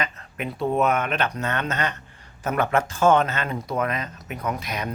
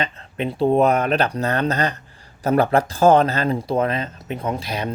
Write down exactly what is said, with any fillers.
เป็นตัวระดับน้ำนะฮะสำหรับรัดท่อนะฮะหนึ่งตัวนะฮะเป็นของแถม